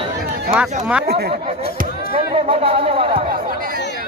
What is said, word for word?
खेल में मजा आने वाला है।